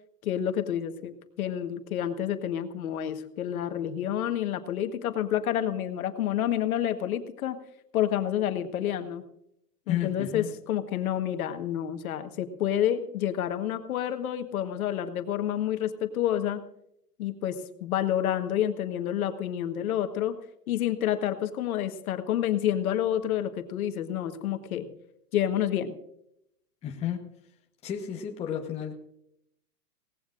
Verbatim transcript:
que es lo que tú dices, que, que, que antes se tenían como eso, que la religión y la política, por ejemplo, acá era lo mismo, era como, no, a mí no me hable de política porque vamos a salir peleando. Entonces uh-huh. es como que no, mira, no, o sea, se puede llegar a un acuerdo y podemos hablar de forma muy respetuosa y pues valorando y entendiendo la opinión del otro y sin tratar pues como de estar convenciendo al otro de lo que tú dices, no, es como que llevémonos bien. Uh-huh. Sí, sí, sí, porque al final